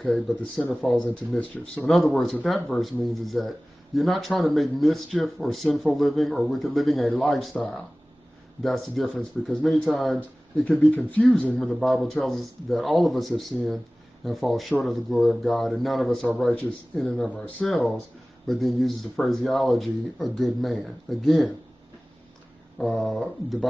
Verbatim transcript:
okay, but the sinner falls into mischief. So in other words, what that verse means is that you're not trying to make mischief or sinful living or wicked living a lifestyle. That's the difference, because many times it can be confusing when the Bible tells us that all of us have sinned and fall short of the glory of God, and none of us are righteous in and of ourselves, but then uses the phraseology, a good man. Again, uh, the Bible